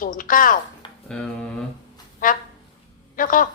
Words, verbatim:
ศูนย์เก้าอืมครับแล้วก็